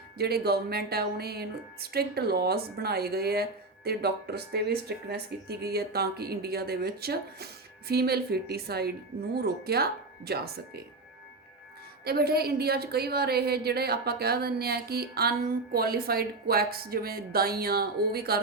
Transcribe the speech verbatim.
ਜਿਹੜੇ ਗਵਰਨਮੈਂਟ ਆ ਉਹਨੇ ਇਹਨੂੰ ਸਟ੍ਰਿਕਟ ਲਾਜ਼ ਬਣਾਏ ਗਏ ਹੈ ਤੇ ਡਾਕਟਰਸ ਤੇ ਵੀ ਸਟ੍ਰਿਕਨੈਸ ਕੀਤੀ ਗਈ ਹੈ ਤਾਂ ਕਿ ਇੰਡੀਆ ਦੇ ਵਿੱਚ ਫੀਮੇਲ ਫੀਟੀਸਾਈਡ ਨੂੰ ਰੋਕਿਆ ਜਾ ਸਕੇ। ਤੇ ਬੇਟੇ ਇੰਡੀਆ 'ਚ ਕਈ ਵਾਰ ਇਹ ਜਿਹੜੇ ਆਪਾਂ ਕਹਿ ਦਿੰਦੇ ਆ ਕਿ ਅਨਕੁਆਲੀਫਾਈਡ ਕੁਐਕਸ ਜਿਵੇਂ ਦਾਈਆਂ ਉਹ ਵੀ ਕਰ